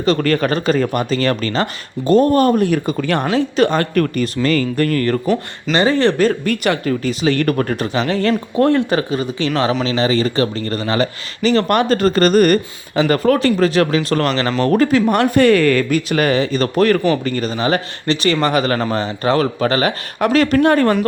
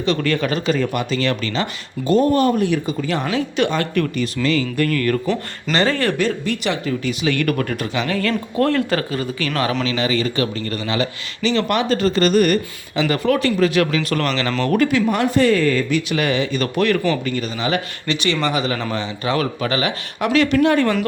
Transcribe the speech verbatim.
இருக்கக்கூடிய கடற்கரையை பார்த்தீங்க அப்படின்னா கோவாவில் இருக்கக்கூடிய அனைத்து ஆக்டிவிட்டீஸுமே இங்கேயும் இருக்கும். நிறைய பேர் பீச் ஆக்டிவிட்டீஸில் ஈடுபட்டு இருக்காங்க. ஏன் கோயில் திறக்கிறதுக்கு இன்னும் அரை மணி நேரம் இருக்குது அப்படிங்கிறதுனால. நீங்கள் பார்த்துட்டு இருக்கிறது அந்த ஃப்ளோட்டிங் பிரிட்ஜ் அப்படின்னு சொல்லுவாங்க. நம்ம உடுப்பி மால்ஃபே பீச்சில் இதை போயிருக்கோம் அப்படிங்கிறதுனால நிச்சயமாக அதில் நம்ம ட்ராவல் படலை. அப்படியே பின்னாடி வந்து